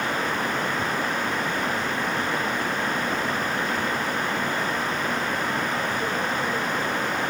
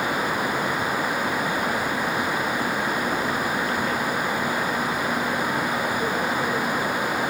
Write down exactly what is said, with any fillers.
(no speech)